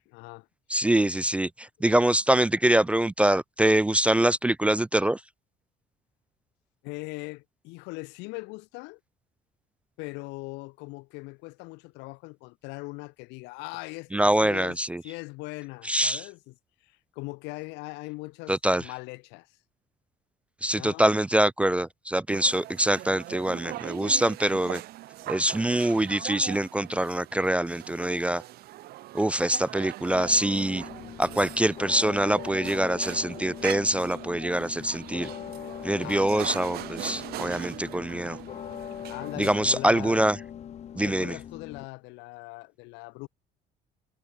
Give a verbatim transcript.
Ajá. Sí, sí, sí. Digamos, también te quería preguntar, ¿te gustan las películas de terror? Eh, híjole, sí me gustan, pero como que me cuesta mucho trabajo encontrar una que diga, ay, esta Una sí buena, es, sí, sí es buena, ¿sabes? Es como que hay, hay, hay muchas total. mal hechas, Estoy ¿no? totalmente de acuerdo. O sea, pienso exactamente igual. Me, me gustan, pero me- es muy difícil encontrar una que realmente uno diga, uff, esta película sí a cualquier persona la puede llegar a hacer sentir tensa o la puede llegar a hacer sentir nerviosa o pues obviamente con miedo. Ándale, Digamos, como la, alguna, ¿te dime, dime. acuerdas tú de la, de la, de la bruja?